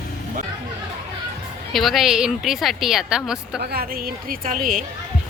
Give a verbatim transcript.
हे बघा, हे एंट्रीसाठी आता मस्त बघा, आता एंट्री चालू आहे.